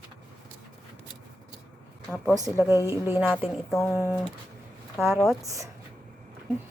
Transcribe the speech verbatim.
Tapos ilagay uli natin itong carrots.